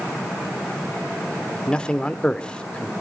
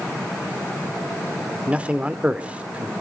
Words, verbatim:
Nothing on earth could